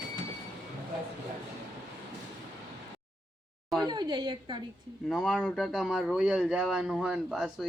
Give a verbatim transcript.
નવાણું ટકા માં રોયલ જવાનું હોય ને પાછું